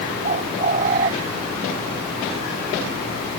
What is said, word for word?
(no speech)